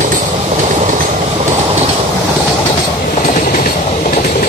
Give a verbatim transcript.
(no speech)